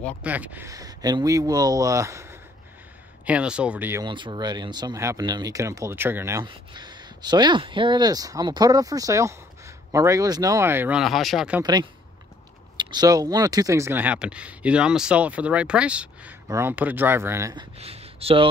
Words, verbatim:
walk back, and we will uh, hand this over to you once we're ready. And something happened to him. He couldn't pull the trigger now. So yeah, here it is. I'm gonna put it up for sale. My regulars know I run a hot shot company. So one of two things is gonna happen. Either I'm gonna sell it for the right price, or I'm gonna put a driver in it. So